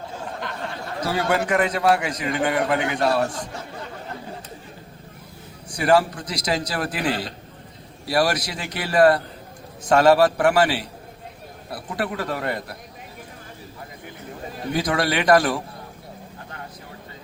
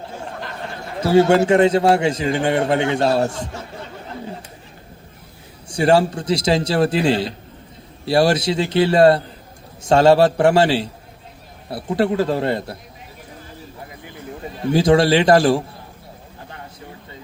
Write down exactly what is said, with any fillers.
तुम्ही बंद करायचे मागे शिर्डी नगरपालिकेचा आवाज. श्रीराम प्रतिष्ठानच्या वतीने यावर्षी देखील सालाबाद प्रमाणे कुठं कुठं दौरा आहे. आता मी थोडं लेट आलो.